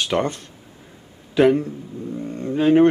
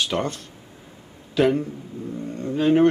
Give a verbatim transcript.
stuff, then, then it was